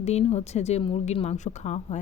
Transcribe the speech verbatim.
দিন হচ্ছে যে মুরগির মাংস খাওয়া হয়।